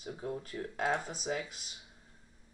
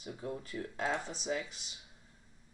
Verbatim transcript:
So go to After Effects,